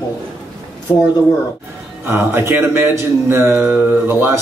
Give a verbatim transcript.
for the world. Uh, I can't imagine uh, the last